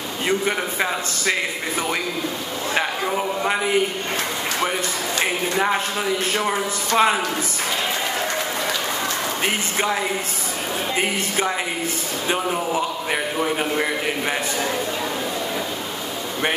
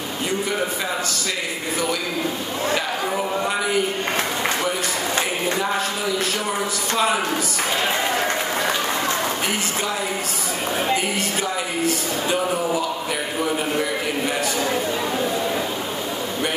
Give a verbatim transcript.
You could have felt safe knowing that your money was in the national insurance funds. These guys, these guys don't know what they're doing and where to invest.